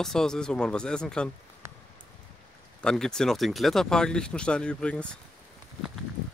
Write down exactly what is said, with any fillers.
Haus ist, wo man was essen kann. Dann gibt es hier noch den Kletterpark Lichtenstein übrigens.